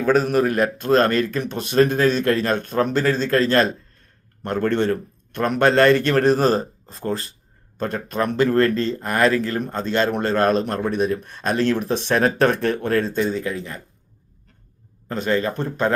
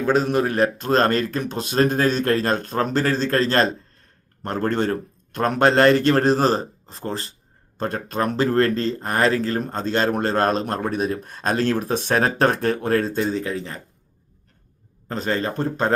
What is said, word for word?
ഇവിടെ നിന്നൊരു letter American പ്രസിഡന്റിന് എഴുതി കഴിഞ്ഞാൽ, ട്രംപിന് എഴുതി കഴിഞ്ഞാൽ മറുപടി വരും. ട്രംപ് അല്ലായിരിക്കും എഴുതുന്നത് ഓഫ് കോഴ്സ്, പക്ഷേ ട്രംപിന് വേണ്ടി ആരെങ്കിലും അധികാരമുള്ള ഒരാൾ മറുപടി തരും. അല്ലെങ്കിൽ ഇവിടുത്തെ സെനറ്റർക്ക് ഒരു എഴുത്തെഴുതി കഴിഞ്ഞാൽ മനസ്സിലായില്ല. അപ്പോൾ ഒരു പരാ